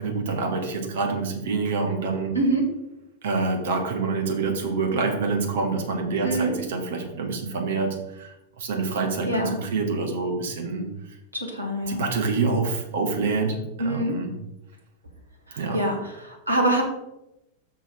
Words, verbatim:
ja gut, dann arbeite ich jetzt grade 'n bisschen weniger und dann Mhm. äh, da könnte man dann jetzt auch wieder zur Work-Life-Balance kommen, dass man in der Zeit Mhm. sich dann vielleicht auch wieder 'n bisschen vermehrt auf seine Freizeit Ja. konzentriert oder so 'n bisschen Total, die ja. Batterie auf auflädt. Mhm. Ähm, ja. Ja, aber